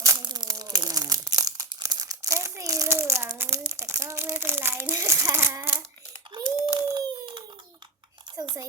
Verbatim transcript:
เอาให้ดูเป็นยังไงได้สีเหลืองแต่ก็ไม่เป็นไรนะคะนี่สงสัย